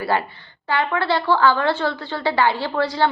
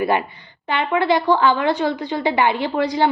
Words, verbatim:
গান। তারপরে দেখো আবারও চলতে চলতে দাঁড়িয়ে পড়েছিলাম